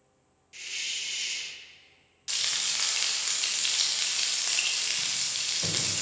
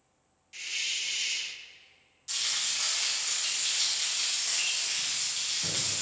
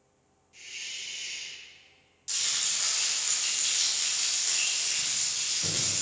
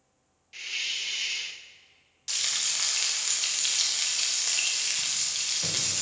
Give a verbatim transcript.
(no speech)